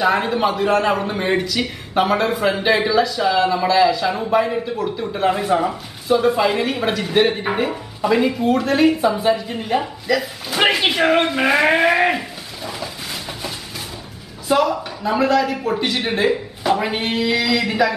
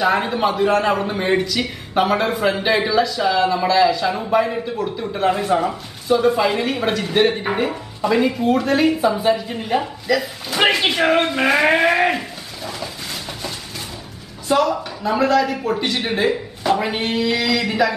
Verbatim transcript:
ഷാനിദ് മധുരാനെ അവിടെ നിന്ന് മേടിച്ച് നമ്മുടെ ഒരു ഫ്രണ്ട് ആയിട്ടുള്ള നമ്മുടെ ഷനൂബായിന്റെ അടുത്ത് കൊടുത്തു വിട്ടതാണ് ഈ സാധനം. സോ അത് ഫൈനലി ഇവിടെ ജിദ്ദയിൽ എത്തിയിട്ടുണ്ട്. അപ്പൊ ഇനി കൂടുതൽ സംസാരിക്കുന്നില്ല. സോ നമ്മളിതായത് പൊട്ടിച്ചിട്ടുണ്ട്. അപ്പൊ ഇനി ഇതിന്റെ